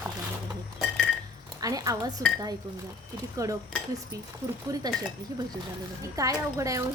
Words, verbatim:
झालेली आहेत आणि आवाजसुद्धा ऐकून घ्या किती कडक क्रिस्पी कुरकुरीत अशी आपली ही भजी झालेली आहे. काय अवघड आहे